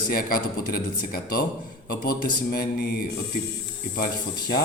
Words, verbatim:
κάτω από τριάντα τοις εκατό, οπότε σημαίνει ότι υπάρχει φωτιά.